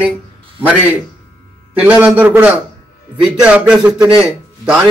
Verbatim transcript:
మరి పిల్లలందరూ కూడా విద్య అభ్యసిస్తేనే దాని